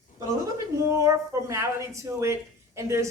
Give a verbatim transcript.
but a little bit more formality to it. And there's